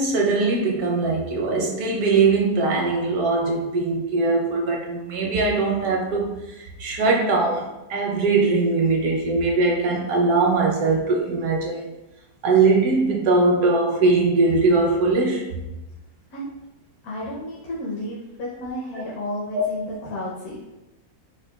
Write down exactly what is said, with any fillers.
suddenly become like you. I still believe in planning, logic, being careful, but maybe I don't have to shut down every dream immediately. Maybe I can allow myself to imagine a little without uh, feeling guilty or foolish. And I don't need to live with my head always in the clouds.